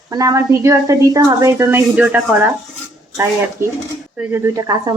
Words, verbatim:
মানে আমার ভিডিও একটা দিতে হবে, এই জন্য ভিডিওটা করা, তাই আর কি। তো এই যে দুইটা কাঁচা